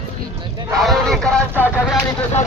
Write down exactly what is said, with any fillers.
आरोलीकरांचा छबी आणि